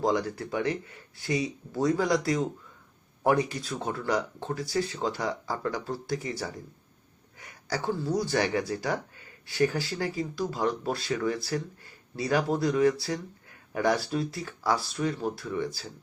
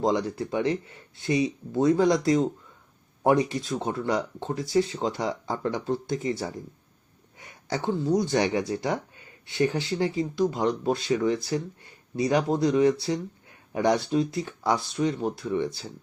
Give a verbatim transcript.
বলা যেতে পারে। সেই বইমেলাতেও অনেক কিছু ঘটনা ঘটেছে, সে কথা আপনারা প্রত্যেকেই জানেন। এখন মূল জায়গা যেটা, শেখ হাসিনা কিন্তু ভারতবর্ষে রয়েছেন, নিরাপদে রয়েছেন, রাজনৈতিক আশ্রয়ের মধ্যে রয়েছেন।